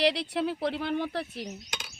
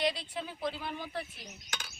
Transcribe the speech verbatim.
দিয়ে দিচ্ছি আমি পরিমাণ মতো চিনি।